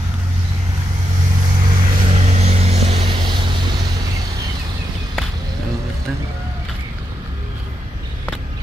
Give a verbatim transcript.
Lautan